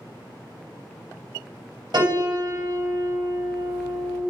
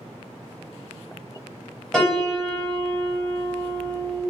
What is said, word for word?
(no speech)